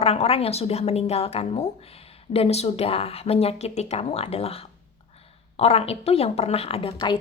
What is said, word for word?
orang-orang yang sudah meninggalkanmu dan sudah menyakiti kamu adalah orang itu yang pernah ada kaitan